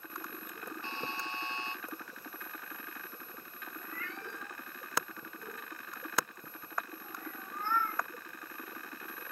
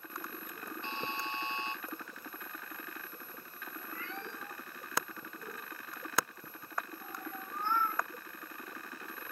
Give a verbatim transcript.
(no speech)